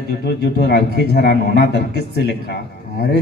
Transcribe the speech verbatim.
जुटो जुटो राखी झरान ओना दरकिस से लेखा अरे